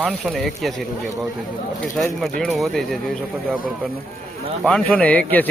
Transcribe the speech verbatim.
પાંચસો ને એક્યાસી રૂપિયા ભાવ થશે. બાકી સાઈઝમાં ઝીણું વધે છે, જોઈ શકો છો આ પ્રકારનું પાંચસો ને એક્યાસી